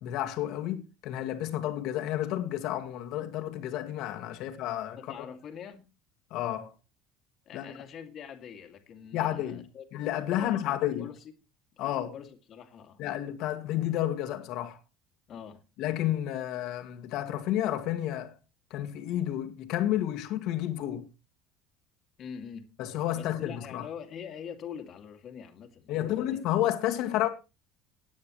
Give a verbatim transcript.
بتاع شو قوي، كان هيلبسنا ضربه جزاء. هي مش ضربه جزاء عموما، ضر- ضربه الجزاء دي ما انا شايفها بتاع قرار. رافينيا. اه. انا لا، شايف دي عاديه، دي لكن آه، عاديه، شايف اللي قبلها مش بتاع فان عاديه. بارسي. اه فان اه. بارسي بصراحه. لا، اللي بتاع دي, دي ضربه جزاء بصراحه. اه. لكن آه، بتاعت رافينيا، رافينيا كان في ايده يكمل ويشوط ويجيب جول، امم. بس هو بس استسهل لا يعني هو بصراحه. هي هي طولت على رافينيا عامه هي يعني. طولت فهو استسهل فرق.